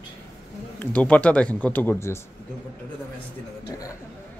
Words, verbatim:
দোপাট্টা দেখেন কত গর্জিয়াস, দোপাট্টাটা দাম আছে তিন হাজার টাকা।